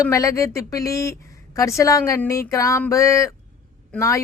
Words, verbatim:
மிளகு, திப்பிலி, கரிசலாங்கண்ணி, கிராம்பு, நாய்